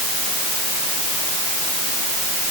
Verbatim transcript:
(no speech)